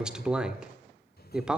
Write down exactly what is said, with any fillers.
to blank. The